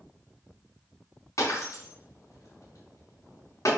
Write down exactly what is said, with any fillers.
(no speech)